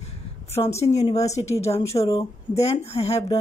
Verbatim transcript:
from Sindh University, Jamshoro. Then I have done